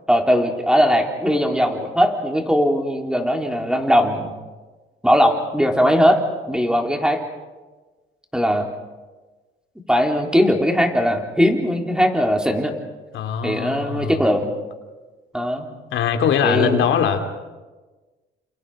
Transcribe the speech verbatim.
Rồi từ ở Đà Lạt đi vòng vòng hết những cái khu gần đó như là Lâm Đồng, Bảo Lộc đều xe máy hết, đi qua mấy cái thác. Nên là phải kiếm được mấy cái thác gọi là hiếm, mấy cái thác là xịn đó, à. Thì nó mới chất lượng đó. À có nghĩa là thì... lên đó là